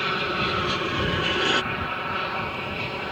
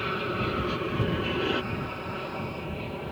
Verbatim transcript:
(no speech)